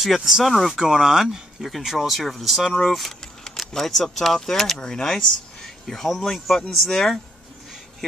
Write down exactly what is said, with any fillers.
So you got the sunroof going on. Your controls here for the sunroof. Lights up top there, very nice. Your HomeLink buttons there.